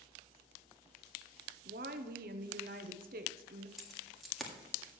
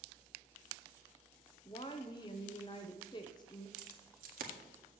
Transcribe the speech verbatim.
Why we in the United States